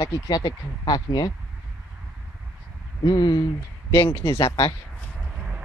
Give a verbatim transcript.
Taki kwiatek pachnie. Mm, piękny zapach.